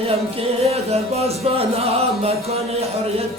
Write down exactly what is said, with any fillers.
يمكن غصبنا ما كان حرية